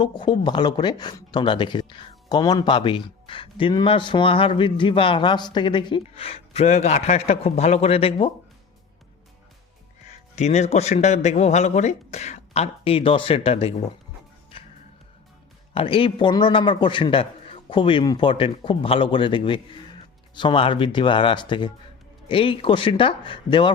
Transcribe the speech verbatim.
খুব ভালো করে তোমরা দেখে কমন পাবেই। তিন মাস সমাহার বৃদ্ধি বা হ্রাস থেকে দেখি প্রয়োগ আঠাশটা খুব ভালো করে দেখব, তিনের কোশ্চেনটা দেখব ভালো করে, আর এই দশেরটা দেখব, আর এই পনেরো নাম্বার কোশ্চেনটা খুব ইম্পর্টেন্ট, খুব ভালো করে দেখবে সমাহার বৃদ্ধি বা হ্রাস থেকে। এই কোশ্চেনটা দেওয়ার